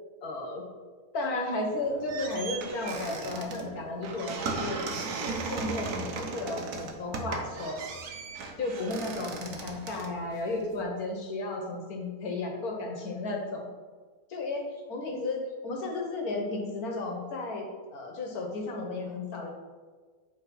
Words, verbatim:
呃，当然还是就是还是像我刚才说，还是很感恩，就是我还是训练就是有很多话说，就不会那种很尴尬呀、然后又突然间需要重新培养过感情的那种。就因为我们平时，我们甚至是连平时那种在呃，就是手机上，我们也很少